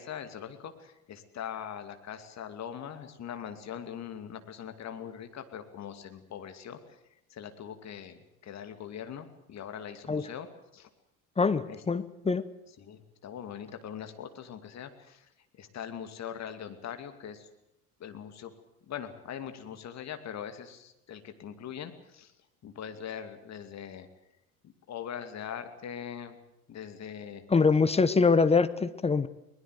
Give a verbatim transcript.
El zoológico, está la Casa Loma, es una mansión de un- una persona que era muy rica, pero como se empobreció, se la tuvo que, que dar el gobierno y ahora la hizo Au. museo. Anda, Es- bueno, mira. sí, está muy bonita para unas fotos, aunque sea. Está el Museo Real de Ontario, que es el museo, bueno, hay muchos museos allá, pero ese es el que te incluyen. Puedes ver desde obras de arte, desde... Hombre, un museo sin obras de arte está complicado.